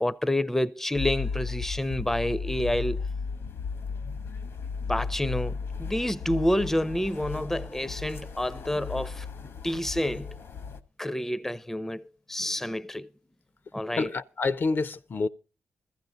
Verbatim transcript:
portrayed with chilling precision by A I Pacino. These dual journey, one of the ascent, other of descent, create a human symmetry. All And right. I, I think this movie